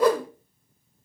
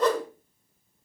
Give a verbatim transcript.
(no speech)